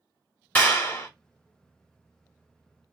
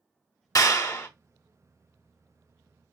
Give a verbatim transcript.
(no speech)